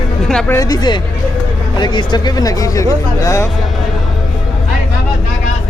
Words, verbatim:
আপনারা দিছে আরে কি স্টপ কেবেন নাকি